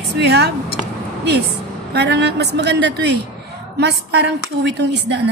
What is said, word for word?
Next we have this. Parang mas maganda to eh. Mas parang chewy tong isda na.